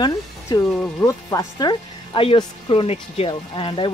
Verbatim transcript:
To root faster, I use Cronix gel, and I